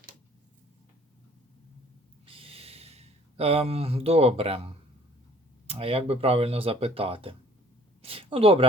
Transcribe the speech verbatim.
Ем, добре. А як би правильно запитати? Ну, добре.